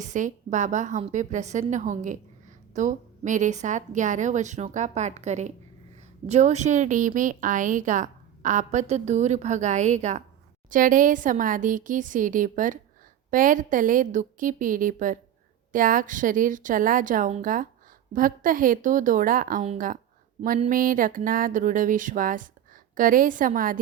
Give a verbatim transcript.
इससे बाबा हम पे प्रसन्न होंगे। तो मेरे साथ ग्यारह वचनों का पाठ करें। जो शिरडी में आएगा आपत दूर भगाएगा, चढ़े समाधि की सीढ़ी पर, पैर तले दुख की पीढ़ी पर, त्याग शरीर चला जाऊंगा, भक्त हेतु दौड़ा आऊँगा, मन में रखना दृढ़ विश्वास, करे समाधि